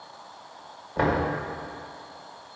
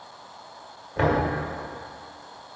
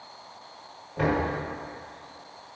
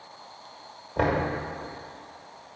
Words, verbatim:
(no speech)